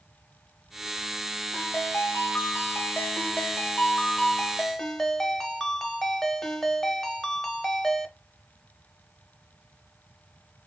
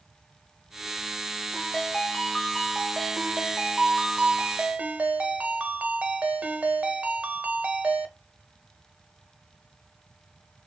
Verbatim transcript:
(no speech)